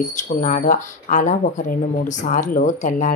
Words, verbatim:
పీల్చుకున్నాడు. అలా ఒక రెండు మూడు సార్లు తెల్లారి